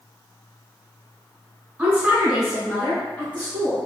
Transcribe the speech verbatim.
"On Saturday," said Mother, "at the school."